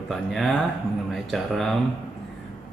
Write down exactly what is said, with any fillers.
Bertanya mengenai cara